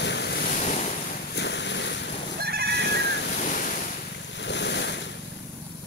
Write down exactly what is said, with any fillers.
(no speech)